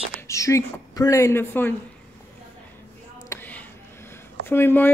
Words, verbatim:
Shriek playing the phone. For me, Mario.